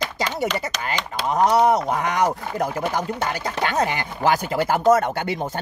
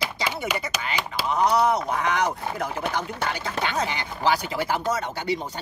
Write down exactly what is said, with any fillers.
chắc chắn vô cho các bạn. Đó, wow, cái đồ chợ bê tông chúng ta đây chắc chắn rồi nè. Wow, siêu chợ bê tông có đầu cabin màu xanh